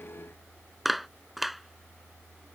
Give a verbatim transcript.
(no speech)